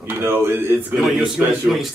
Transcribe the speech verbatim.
You know, it, it's going to be special.